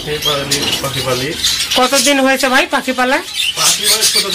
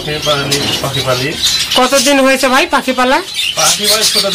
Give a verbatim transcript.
কতদিন হয়েছে ভাই পাখি পালা?